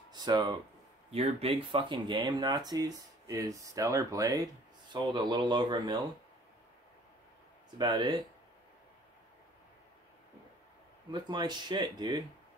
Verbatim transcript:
So, your big fucking game, Nazis, is Stellar Blade. Sold a little over a mil. That's about it. Look my shit, dude.